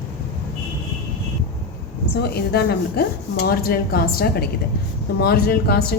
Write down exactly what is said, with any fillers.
So இதுதான் நம்மளுக்கு marginal காஸ்ட்டாக கிடைக்குது. So marginal cost